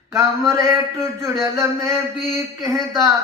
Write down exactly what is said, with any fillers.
कमरे टू जुड़ल में भी कहदा